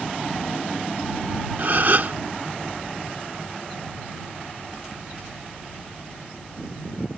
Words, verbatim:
(no speech)